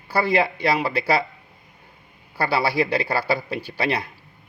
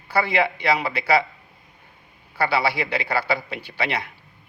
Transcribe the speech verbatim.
karya yang merdeka karena lahir dari karakter penciptanya.